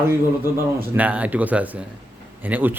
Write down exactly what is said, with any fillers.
না একটু কথা আছে এনে উচ্চ